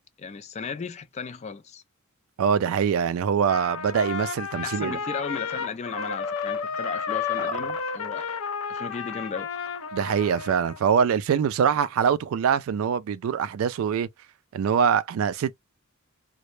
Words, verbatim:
يعني السنة دي في حتة تانية خالص. اه دي حقيقة، يعني هو بدأ يمثل أحسن تمثيل. بكتير قوي من الأفلام القديمة اللي عملها على فكرة، يعني أنت بتتابع أفلام الأفلام القديمة، هو الأفلام الجديدة دي جامدة قوي. ده حقيقة فعلا. فهو الفيلم بصراحة حلاوته كلها في ان هو بيدور احداثه ايه، ان هو احنا ست